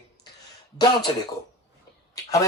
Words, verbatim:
दांव चले को हमें